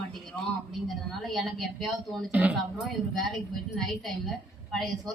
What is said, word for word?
மாட்டேங்கிறோம் அப்படிங்கிறதுனால எனக்கு எப்பயாவது தோணுச்சுன்னா சாப்பிடுவோம். இவர் வேலைக்கு போயிட்டு நைட் டைம்ல பழைய சோறு